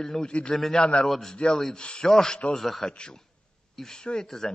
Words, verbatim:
И для меня народ сделает все, что захочу. И все это заметно.